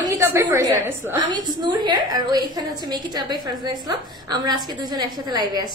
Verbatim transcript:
মেকআপে ফারজানা ইসলাম, আমি নূর হেয়ার, আর ওই এখানে হচ্ছে make it up by Farzana ইসলাম। আমরা আজকে দুজন একসাথে লাইভে আসি।